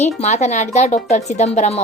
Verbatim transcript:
ಮಾತನಾಡಿದ ಡಾಕ್ಟರ್ ಚಿದಂಬರಂ